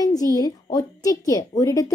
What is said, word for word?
ഇഞ്ചിയിൽ ഒറ്റയ്ക്ക് ഒരിടത്ത്